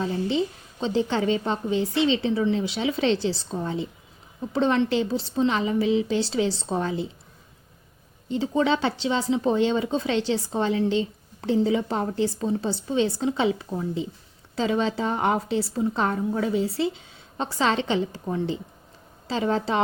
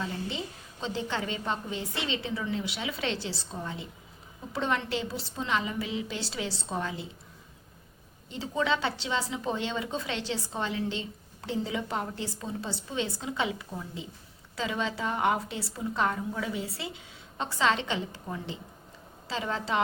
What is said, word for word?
చేసుకోవాలండి. కొద్దిగా కరివేపాకు వేసి వీటిని రెండు నిమిషాలు ఫ్రై చేసుకోవాలి. ఇప్పుడు వన్ టేబుల్ స్పూన్ అల్లం వెల్లుల్లి పేస్ట్ వేసుకోవాలి. ఇది కూడా పచ్చివాసన పోయే వరకు ఫ్రై చేసుకోవాలండి. ఇప్పుడు ఇందులో పావు టీ స్పూన్ పసుపు వేసుకుని కలుపుకోండి. తర్వాత హాఫ్ టీ స్పూన్ కారం కూడా వేసి ఒకసారి కలుపుకోండి. తర్వాత